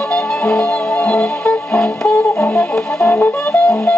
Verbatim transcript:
(no speech)